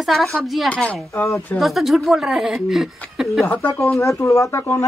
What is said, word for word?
सारा सब्जियां है। अच्छा दोस्तों झूठ बोल रहे हैं। लाता कौन है, तुड़वाता कौन है?